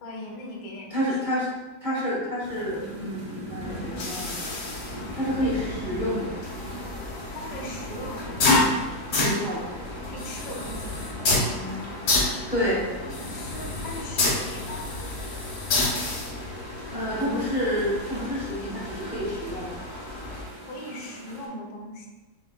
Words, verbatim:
可以，那你给点它是它是它是它是嗯呃它是可以使用的。它可以食用。食用。可以吃的。对。它是食品吗？呃，它不是它不是食品，它只是可以食用。可以食用的东西。